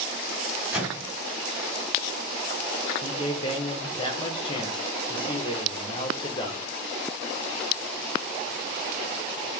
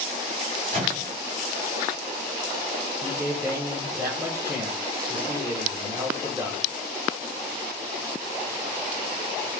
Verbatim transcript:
He gave Daniel that much chance to see that he was now to die.